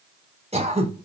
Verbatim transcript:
(no speech)